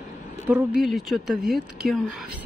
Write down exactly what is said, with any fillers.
Порубили что-то ветки.